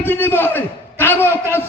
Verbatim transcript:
বিনিময় কারো কাছ